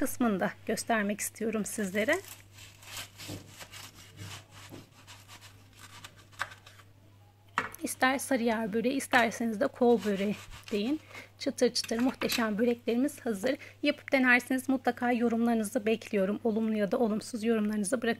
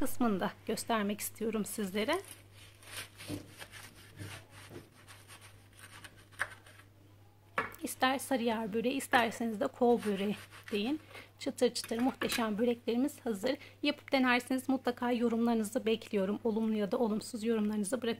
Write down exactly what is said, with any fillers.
kısmını da göstermek istiyorum sizlere. İster sarıyer böreği, isterseniz de kol böreği deyin. Çıtır çıtır muhteşem böreklerimiz hazır. Yapıp denerseniz mutlaka yorumlarınızı bekliyorum. Olumlu ya da olumsuz yorumlarınızı bırakın.